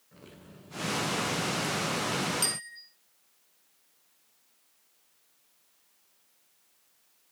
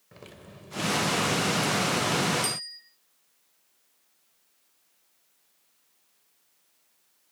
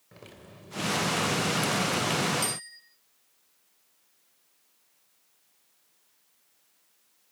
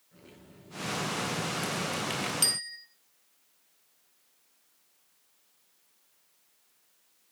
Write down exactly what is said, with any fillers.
(no speech)